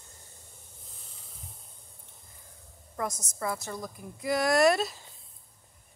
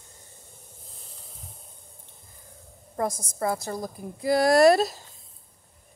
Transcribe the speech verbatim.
Brussels sprouts are looking good.